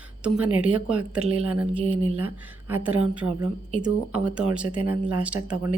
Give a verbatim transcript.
ತುಂಬ ನಡೆಯೋಕ್ಕೂ ಆಗ್ತಿರ್ಲಿಲ್ಲ ನನಗೆ ಏನಿಲ್ಲ ಆ ಥರ ಒಂದು ಪ್ರಾಬ್ಲಮ್. ಇದು ಅವತ್ತು ಅವಳ ಜೊತೆ ನಾನು ಲಾಸ್ಟಾಗಿ ತೊಗೊಂಡಿದ್ದು